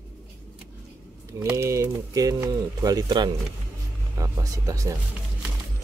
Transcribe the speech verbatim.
Ini mungkin dua literan kapasitasnya.